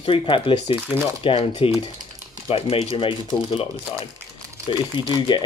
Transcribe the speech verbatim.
Three pack blisters, you're not guaranteed like major, major pulls a lot of the time. So if you do get